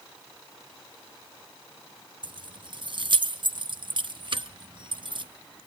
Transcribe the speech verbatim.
(no speech)